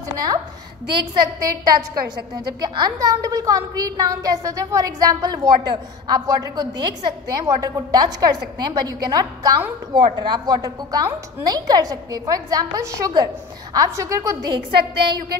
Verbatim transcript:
आप देख सकते हैं, टच कर सकते हैं। जबकि अनकाउंटेबल कॉन्क्रीट नाउन कैसे होते हैं? फॉर एग्जाम्पल वाटर, आप वाटर को देख सकते हैं, वाटर को टच कर सकते हैं, but you can not count water, आप वाटर को काउंट नहीं कर सकते। फॉर एग्जाम्पल शुगर, आप शुगर को देख सकते हैं, यू कैन